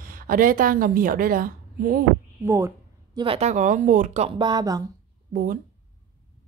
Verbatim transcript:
Ở đây ta ngầm hiểu đây là mũ một. Như vậy ta có một cộng ba bằng bốn.